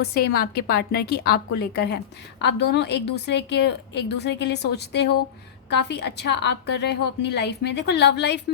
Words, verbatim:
Same आपके partner की आपको लेकर है। आप दोनों एक दूसरे के एक दूसरे के लिए सोचते हो, काफ़ी अच्छा आप कर रहे हो अपनी लाइफ में। देखो लव लाइफ में